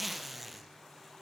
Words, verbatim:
(no speech)